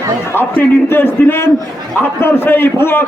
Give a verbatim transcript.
আপনি নির্দেশ দিলেন আপনার সেই ভুয়া